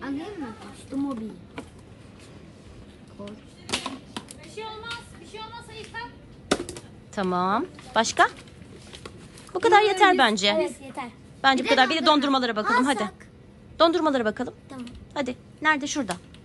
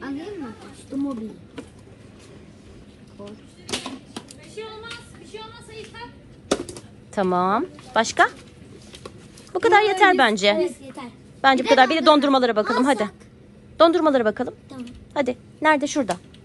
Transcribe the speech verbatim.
Alayım mı? Mobil. Koy. Bir şey olmaz. Bir şey olmazsa yıkar. Tamam. Başka? Bu kadar yeter bence. Evet, yeter. Bence bu kadar. Bir de dondurmalara bakalım. Hadi. Dondurmalara bakalım. Tamam. Hadi. Nerede? Şurada.